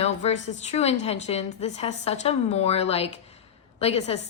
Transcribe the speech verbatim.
know, versus true intentions. This has such a more like, like it says,